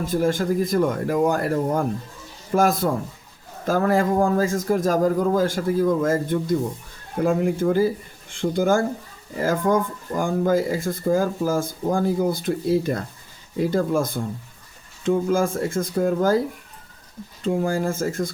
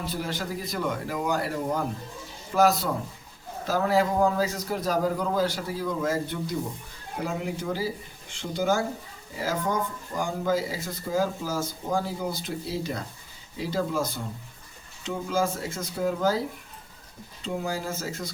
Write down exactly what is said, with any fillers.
ছিল, এর সাথে কি ছিল, এটা ওয়ান, এটা ওয়ান প্লাস ওয়ান, তার মানে F of one by x square যা বের করবো এর সাথে কী করবো, এক যোগ দিব। তাহলে আমি লিখতে পারি সুতরাং F of one by x square plus one equals to এইটা, এইটা plus one, two plus x square by two minus x